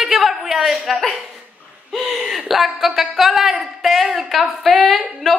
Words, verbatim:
¿Qué más voy a dejar? La Coca-Cola, el té, el café, no